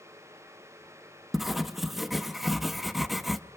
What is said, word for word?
(no speech)